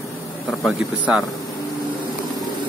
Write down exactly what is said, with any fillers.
terbagi besar.